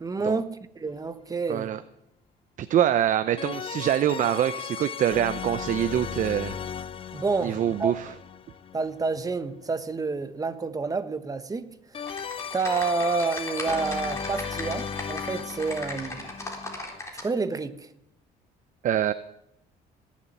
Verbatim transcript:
Donc, Ok, ok. voilà. Puis toi, euh, admettons, si j'allais au Maroc, c'est quoi que tu aurais à me conseiller d'autre euh, Bon, niveau bouffe? t'as le tagine, ça c'est le l'incontournable, le classique. T'as la pastilla, en fait c'est... euh, tu connais les briques? Euh,